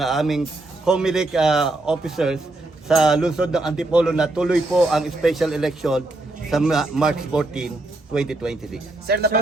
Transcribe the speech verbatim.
aming COMELEC uh, officers sa lungsod ng Antipolo na tuloy po ang special election sa March fourteenth, twenty twenty-six. Sir,